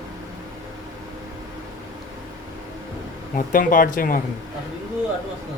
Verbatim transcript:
మొత్తం పాడు చేయమాకండి.